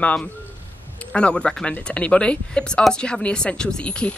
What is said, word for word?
mum, and I would recommend it to anybody. Tips asked, do you have any essentials that you keep